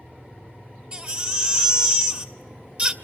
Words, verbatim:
(no speech)